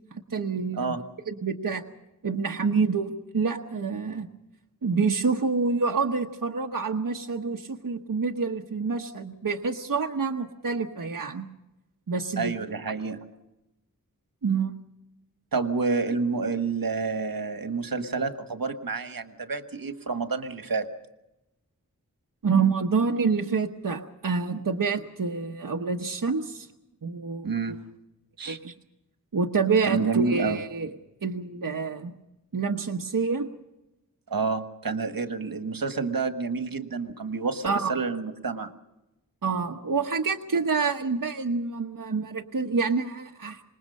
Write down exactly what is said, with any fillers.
حتى آه. الولد بتاع ابن حميدو لا آه، بيشوفوا يقعدوا يتفرجوا على المشهد ويشوفوا الكوميديا اللي في المشهد بيحسوها انها مختلفة يعني بس بي... ايوه دي حقيقة. مم. طب والم... ال- المسلسلات اخبارك معايا، يعني تابعتي ايه في رمضان اللي فات؟ رمضان اللي فات آه، تابعت آه، أولاد الشمس و... امم كان وتابعت جميل قوي. آه، ال- آه، اللام شمسية. اه كان ال- المسلسل ده جميل جدا وكان بيوصل رسالة اه للمجتمع. اه وحاجات كده الباقي ما ما ما ركز يعني